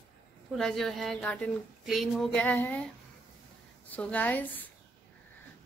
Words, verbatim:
पूरा जो है गार्डन क्लीन हो गया है। So guys